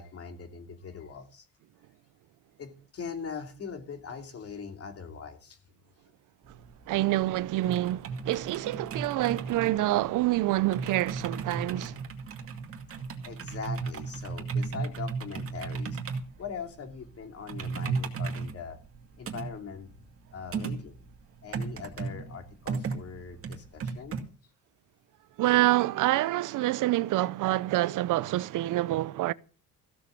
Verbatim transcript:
minded individuals. It can uh, feel a bit isolating otherwise. I know what you mean. It's easy to feel like you're the only one who cares sometimes. Exactly. So, beside documentaries, what else have you been on your mind regarding the environment uh, lately? Any other articles or discussion? Well, I was listening to a podcast about sustainable farming.